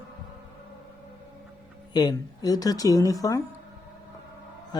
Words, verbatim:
M, youth হচ্ছে uniform